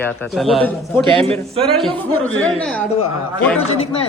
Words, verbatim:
आता चला camera photogenic नाही